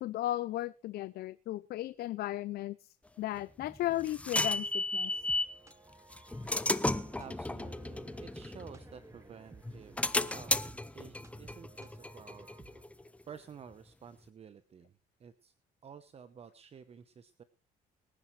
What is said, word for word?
could all work together to create environments that naturally prevent sickness. Absolutely. It shows that preventive health isn't just about personal responsibility, it's also about shaping systems